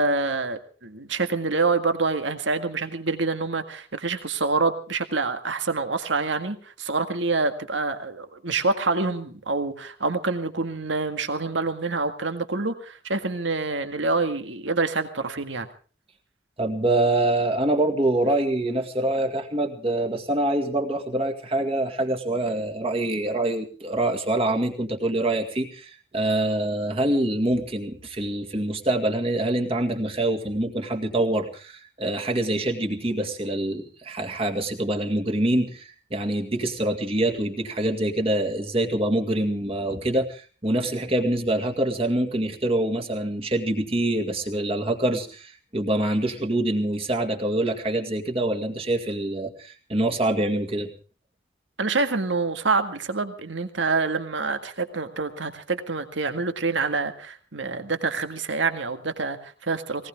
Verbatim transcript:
شايف ان الاي اي برضه هي- هيساعدهم بشكل كبير جدا ان هم يكتشفوا الثغرات بشكل احسن او اسرع، يعني الثغرات اللي هي تبقى مش واضحه ليهم، او او ممكن يكون مش واخدين بالهم منها او الكلام ده كله. شايف ان ان الاي اي يقدر يساعد الطرفين يعني. طب آه، انا برضو رايي نفس رايك يا احمد، آه، بس انا عايز برضو اخد رايك في حاجه حاجه سؤال رايي رايي رأي سؤال عميق وانت تقول لي رايك فيه. آه، هل ممكن في ال- في المستقبل، هل, هل انت عندك مخاوف ان ممكن حد يطور آه، حاجه زي شات جي بي تي بس لل ح- ح- بس تبقى للمجرمين؟ يعني يديك استراتيجيات ويديك حاجات زي كده ازاي تبقى مجرم آه، وكده. ونفس الحكايه بالنسبه للهاكرز، هل ممكن يخترعوا مثلا شات جي بي تي بس للهاكرز يبقى ما عندوش حدود انه يساعدك او يقول لك حاجات زي كده؟ ولا انت شايف ال- ان هو صعب يعملوا كده؟ انا شايف انه صعب لسبب ان انت لما تحتاج ت- هتحتاج تعمل له ترين على داتا خبيثه يعني، او داتا فيها استراتيجية